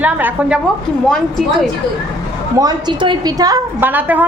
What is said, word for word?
এখন যাব কি মন চিতই মন চিতই পিঠা বানাতে হবে।